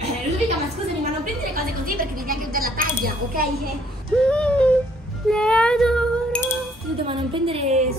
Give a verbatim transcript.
Eh, Ludica, ma scusami, ma non prendi le cose così perché devi anche usare la taglia, ok? Mm, le adoro. Ludica, ma non prendere